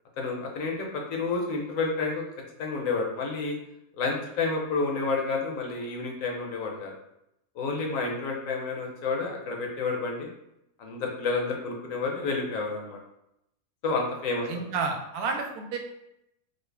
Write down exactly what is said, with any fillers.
అతను అతనేంటి ప్రతిరోజు ఇంటర్వెల్ టైమ్‌లో ఖచ్చితంగా ఉండేవాడు. మళ్ళీ లంచ్ టైమ్ అప్పుడు ఉండేవాడు కాదు. మళ్ళీ ఈవినింగ్ టైమ్‌లో ఉండేవాడు కాదు. ఓన్లీ మా ఇంటర్వెల్ టైమ్‌లోనే వచ్చేవాడు. అక్కడ పెట్టేవాడు బండి. అందరు పిల్లలందరూ కొనుక్కునేవాళ్ళు, వెళ్ళిపోయేవారన్నమాట. సో, అంత ఫేమస్ అతను. ఇంకా అలాంటి ఫుడ్